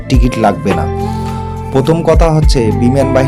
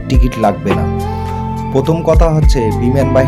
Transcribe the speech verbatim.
Ticket লাগবে না। প্রথম কথা হচ্ছে বিমান বাহিনী